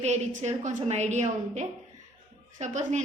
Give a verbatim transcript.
పేరు ఇచ్చారు కొంచెం ఐడియా ఉంటే. సపోజ్ నేను